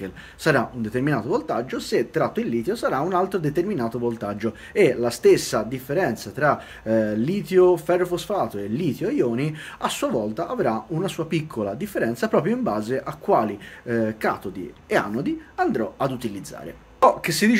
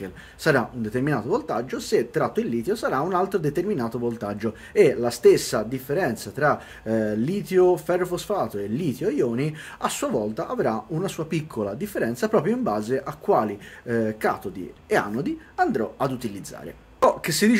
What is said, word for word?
sarà un determinato voltaggio, se tratto il litio sarà un altro determinato voltaggio, e la stessa differenza tra eh, litio ferrofosfato e litio ioni a sua volta avrà una sua piccola differenza proprio in base a quali eh, catodi e anodi andrò ad utilizzare. Oh, che si dice